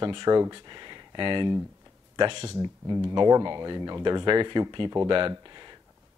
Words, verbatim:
some strokes, and that's just normal. You know, there's very few people that